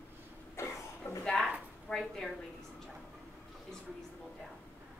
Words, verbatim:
And that right there, ladies and gentlemen, is reasonable doubt.